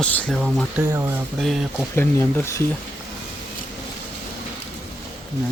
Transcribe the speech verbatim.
લેવા માટે હવે આપણે કોફલેનની અંદર છીએ.